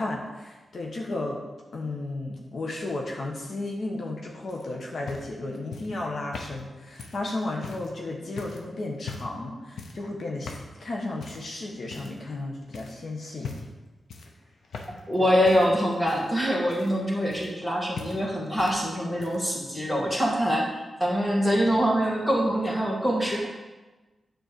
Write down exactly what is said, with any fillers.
饭。对这个，嗯，我是我长期运动之后得出来的结论，一定要拉伸。拉伸完之后，这个肌肉就会变长，就会变得看上去视觉上面看上去比较纤细。我也有同感，对我运动之后也是一直拉伸，因为很怕形成那种死肌肉。这样看来，咱们在运动方面的共同点还有共识。